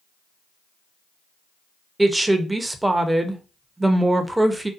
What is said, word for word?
It should be spotted. The more profu-